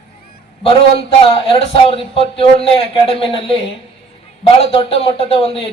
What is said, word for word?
ಬರುವಂತ ಎರಡ್ ಸಾವಿರದ ಇಪ್ಪತ್ತೇಳನೇ ಅಕಾಡೆಮಿನಲ್ಲಿ ಬಹಳ ದೊಡ್ಡ ಮಟ್ಟದ ಒಂದು